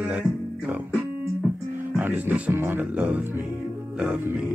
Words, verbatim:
let go. I just need someone to love me, love me.